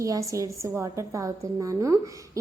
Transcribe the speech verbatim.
Chia seeds water తాగుతున్నాను.